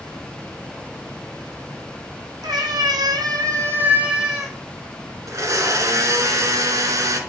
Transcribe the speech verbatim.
(no speech)